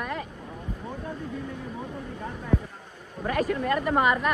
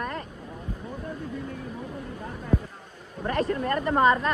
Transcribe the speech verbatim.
brush मेरे ते मारना